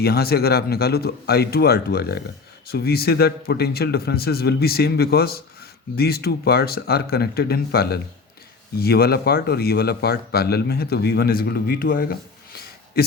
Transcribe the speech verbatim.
यहाँ से अगर आप निकालो तो आई टू आर टू आ जाएगा. So we say that potential differences will be same because these two parts are connected in parallel. ये वाला पार्ट और ये वाला पार्ट पैरेलल में है तो we one is equal to we to आएगा.